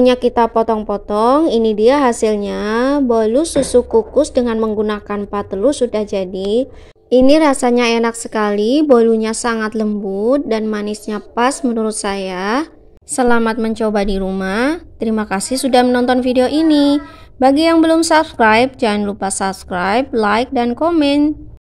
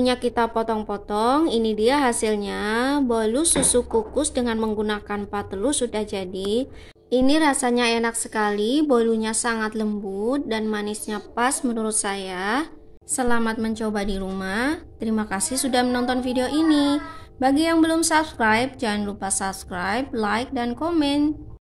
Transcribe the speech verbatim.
Kita potong-potong. Ini dia hasilnya. Bolu susu kukus dengan menggunakan patelu sudah jadi. Ini rasanya enak sekali. Bolunya sangat lembut dan manisnya pas menurut saya. Selamat mencoba di rumah. Terima kasih sudah menonton video ini. Bagi yang belum subscribe, jangan lupa subscribe, like, dan komen.